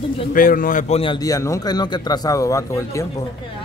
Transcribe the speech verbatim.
Pero no se pone al día nunca y no que atrasado va todo el tiempo.